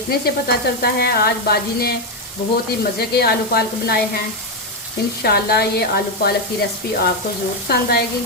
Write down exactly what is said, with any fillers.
इतने से पता चलता है आज बाजी ने बहुत ही मज़े के आलू पालक बनाए हैं। इंशाल्लाह ये आलू पालक की रेसिपी आपको ज़रूर पसंद आएगी।